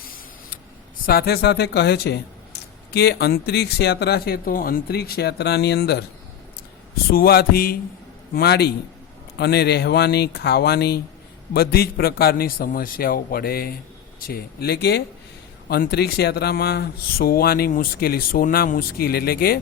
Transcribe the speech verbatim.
સાથે સાથે કહે છે કે અંતરિક્ષ યાત્રા છે તો અંતરિક્ષ યાત્રાની અંદર સૂવાથી માંડી અને રહેવાની ખાવાની બધી જ પ્રકારની સમસ્યાઓ પડે છે. એટલે કે અંતરિક્ષ યાત્રામાં સોવાની મુશ્કેલી, સોના મુશ્કેલ એટલે કે